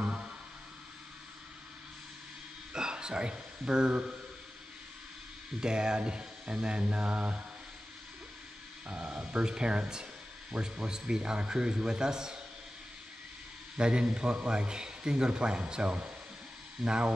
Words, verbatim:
oh, sorry, Ver, dad, and then uh, uh, Ver's parents were supposed to be on a cruise with us. That didn't put like didn't go to plan. So now